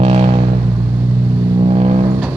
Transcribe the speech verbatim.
(no speech)